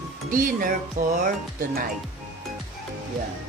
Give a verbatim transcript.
dinner for tonight. Yeah.